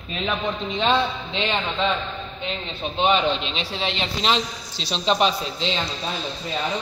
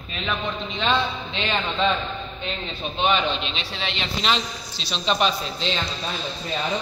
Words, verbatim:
Tienen la oportunidad de anotar en esos dos aros y en ese de ahí al final, si son capaces de anotar en los tres aros,